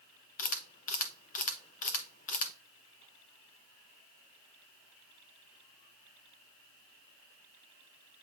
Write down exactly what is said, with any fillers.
(no speech)